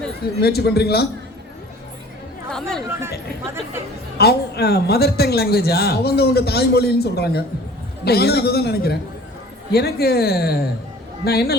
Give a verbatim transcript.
முயற்சி பண்றீங்களா? தமிழ் அவங்க மதர் டங் லாங்குவேஜா? அவங்க உங்க தாய்மொழின்னு சொல்றாங்க. நான் அதுதான் நினைக்கிறேன். எனக்கு நான் என்ன